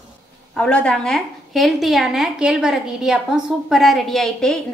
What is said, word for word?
அவ்வளோதாங்க, ஹெல்த்தியான கேழ்வரகு இடியாப்பம் சூப்பராக ரெடி ஆகிட்டு